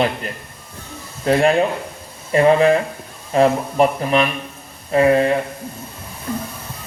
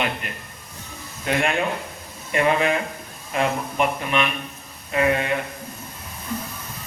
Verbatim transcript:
তো যাই হোক এভাবে বর্তমান